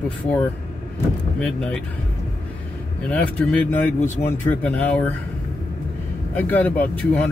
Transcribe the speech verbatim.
before midnight, and after midnight was one trip an hour. I got about two hundred